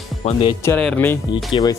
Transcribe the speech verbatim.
ಒಂದು ಎಚ್ಚರ ಇರಲಿ, ಈ ಕೆ ವೈ